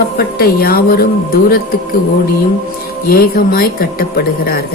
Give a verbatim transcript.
யாவரும் தூரத்துக்கு ஓடியும் ஏகமாய் கட்டப்படுகிறார்கள்.